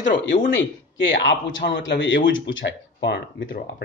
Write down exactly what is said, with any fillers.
મિત્રો એવું નહીં કે આ પૂછવાનું એટલે હવે એવું જ પૂછાય, પણ મિત્રો આપણે